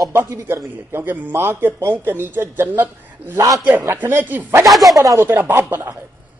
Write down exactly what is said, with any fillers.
अब्बा की भी करनी है, क्योंकि मां के पांव के नीचे जन्नत ला के रखने की वजह जो बना वो तेरा बाप बना है।